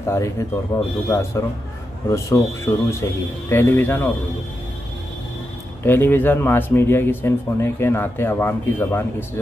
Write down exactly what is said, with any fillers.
तारीखी तौर पर उर्दू का असर रसूख शुरू से ही है। टेलीविज़न और उर्दू। टेलीविज़न मास मीडिया की सिंफ होने के नाते अवाम की ज़बान किसी